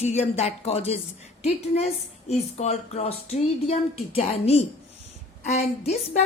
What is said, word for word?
bacterium that causes tetanus is called Clostridium tetani. And this bacterium